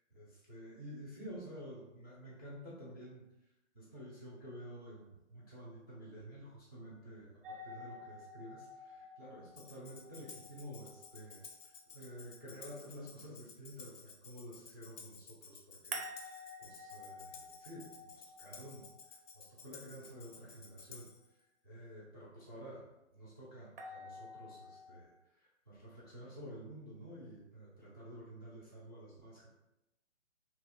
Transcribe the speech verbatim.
Este, y, y sí, o sea, me, me encanta también esta visión que veo en mucha bandita millennial, justamente a partir de lo que describes. Claro, es totalmente legítimo este, eh, querer hacer las cosas distintas a cómo las hicieron con nosotros, porque, pues, eh, sí, nos tocaron, nos tocó la crianza de otra generación, eh, pero pues ahora nos toca a nosotros este, pues, reflexionar sobre el mundo, ¿no? Y eh, tratar de brindarles algo a las más